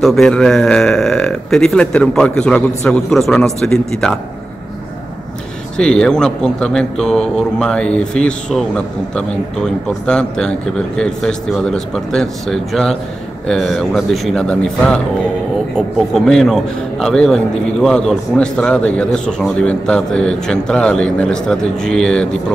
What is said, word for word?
Per, per riflettere un po' anche sulla nostra cultura, sulla nostra identità. Sì, è un appuntamento ormai fisso, un appuntamento importante, anche perché il Festival delle Spartenze già eh, una decina d'anni fa o, o poco meno aveva individuato alcune strade che adesso sono diventate centrali nelle strategie di promozione